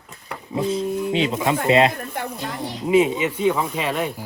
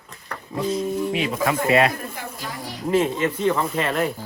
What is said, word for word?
นี่บักคำแปรนี่เอฟซีของแท้เลย